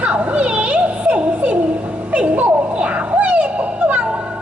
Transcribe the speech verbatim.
好爷诚信，并无假话独断。